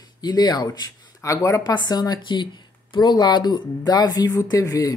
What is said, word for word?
e layout. Agora passando aqui pro lado da Vivo T V.